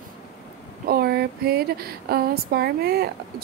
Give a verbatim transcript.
और फिर स्पार में